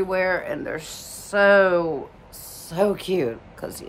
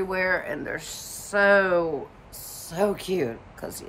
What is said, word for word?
everywhere, and they're so, so cute because